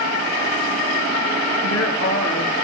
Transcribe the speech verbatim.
There are